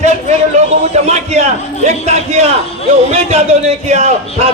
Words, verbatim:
मेरे लोगों को जमा किया, एकता किया, ये उमेश यादव ने किया।